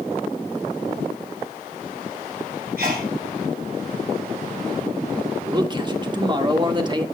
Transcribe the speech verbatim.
We'll catch you tomorrow on the tape.